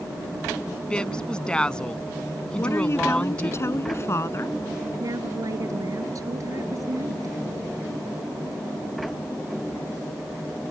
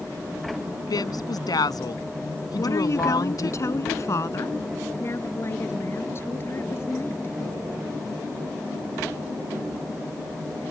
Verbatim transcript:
Bibbs was dazzled. He what are you going to tell your father? Now the lighted lamp told her it was night.